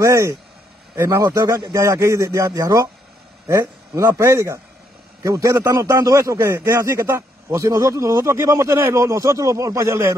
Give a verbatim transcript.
Pues, el manoteo que, que hay aquí de, de, de arroz, ¿eh? Una pérdida. Que ustedes están notando eso, que, que es así que está. O si nosotros, nosotros aquí vamos a tener, nosotros los, los parceleros.